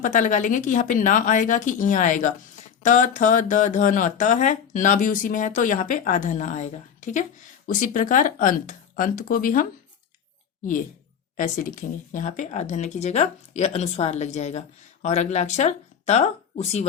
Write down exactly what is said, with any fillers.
पता लगा लेंगे कि यहाँ पे न आएगा कि इ आएगा। त थ द ध न, त है, न भी उसी में है तो यहाँ पे आधा न आएगा। ठीक है, उसी प्रकार अंत, अंत को भी हम ये ऐसे लिखेंगे, यहाँ पे आधा न की जगह यह अनुस्वार लग जाएगा। और अगला अक्षर त, उसी